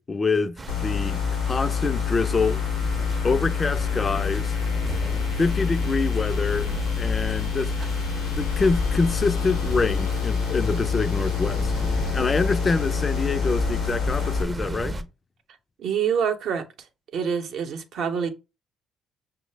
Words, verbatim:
with the constant drizzle, overcast skies, fifty degree weather, and just the con consistent rain in, in the Pacific Northwest. And I understand that San Diego is the exact opposite. Is that right? You are correct. It is it is probably